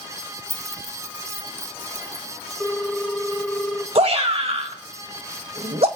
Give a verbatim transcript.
Hoo-yah!